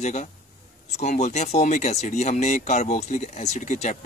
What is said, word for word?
जगह, इसको हम बोलते हैं फॉर्मिक एसिड। ये हमने कार्बोक्सिलिक एसिड के चैप्टर